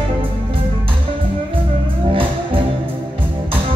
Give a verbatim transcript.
(no speech)